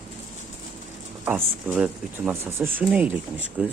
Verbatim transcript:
Askılık, ütü masası. Şu neylikmiş kız?